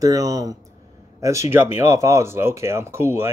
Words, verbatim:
after um, as she dropped me off, I was like, okay, I'm cool. I